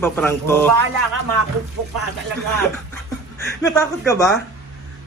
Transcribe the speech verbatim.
Paprank to. Bahala ka, makakupok ka talaga. Natakot ka ba?